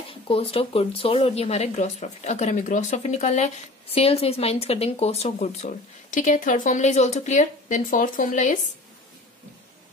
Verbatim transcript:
Cost of good sold और ये हमारा ग्रॉस प्रॉफिट। अगर हमें ग्रॉस प्रॉफिट निकालना है सेल्स में माइनस कर देंगे कॉस्ट ऑफ गुड सोल्ड। ठीक है, third formula is also clear. Then fourth formula is